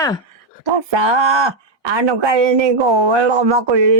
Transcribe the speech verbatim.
Kasa, ano kainin ko, wala ko